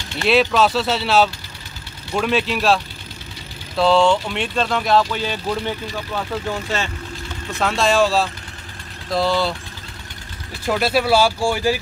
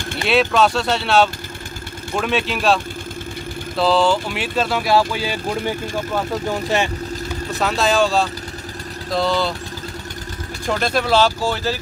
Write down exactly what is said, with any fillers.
ये प्रोसेस है जनाब गुड़ मेकिंग का। तो उम्मीद करता हूँ कि आपको ये गुड़ मेकिंग का प्रोसेस जो उनसे पसंद आया होगा। तो इस छोटे से व्लॉग को इधर ही